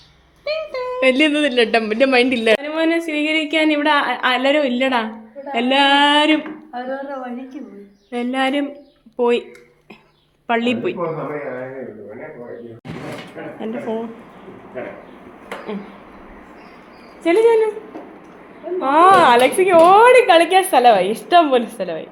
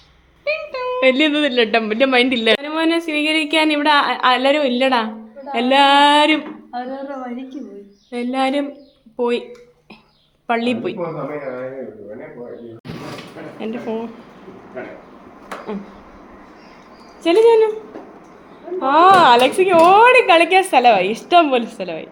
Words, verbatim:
വലിയൊന്നും ഇല്ല കേട്ടോ, വലിയ മൈൻഡ് ഇല്ല. ഹനുമാനെ സ്വീകരിക്കാൻ ഇവിടെ എല്ലാരും ഇല്ലടാ, എല്ലാരും എല്ലാരും പോയി, പള്ളിയിൽ പോയി. എൻ്റെ ഫോൺ ചെല്ലു ചെല്ലു. ആ അലക്സിക്ക് ഓടി കളിക്കാൻ സ്ഥലമായി, ഇഷ്ടം പോലെ സ്ഥലമായി.